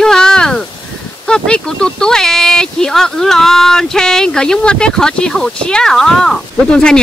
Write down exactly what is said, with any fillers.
chưa thôi tí của tụi tôi chỉ ở ứ lon trên cái những mua tết khó chỉ hậu chia à cái tuần sai